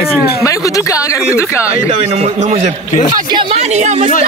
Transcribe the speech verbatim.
bari kudukanga bari kudukanga